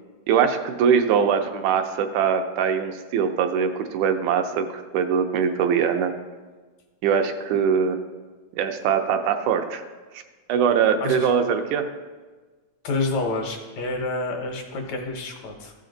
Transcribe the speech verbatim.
Eu acho que dois dólares massa está tá aí um estilo, estás a ver? Eu curto bem de massa, curto bem da comida italiana. Eu acho que está tá, tá forte. Agora, três Acho dólares era o quê? que três dólares era as panquecas de chocolate.